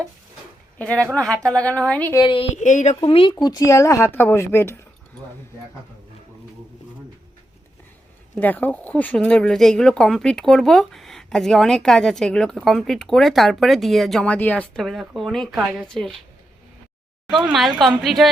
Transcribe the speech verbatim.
এটার এখনো হাতা লাগানো হয়নি, এর এই এইরকমই কুচিওয়ালা হাতা বসবে। এটা দেখো খুব সুন্দর ব্লাউজ। এইগুলো কমপ্লিট করব আজকে, অনেক কাজ আছে, এগুলোকে কমপ্লিট করে তারপরে দিয়ে জমা দিয়ে আসতে হবে। দেখো অনেক কাজ আছে, মাল কমপ্লিট হয়ে